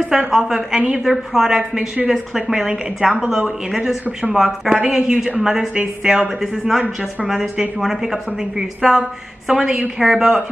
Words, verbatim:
off of any of their products, make sure you guys click my link down below in the description box. They're having a huge Mother's Day sale, but this is not just for Mother's Day. If you want to pick up something for yourself, someone that you care about, if you